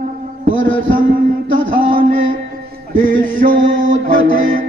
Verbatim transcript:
पुरुषं दधाने विश्वोदते